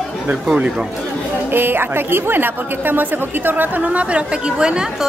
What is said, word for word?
del público. Eh, hasta aquí. aquí buena, porque estamos hace poquito rato nomás, pero hasta aquí buena.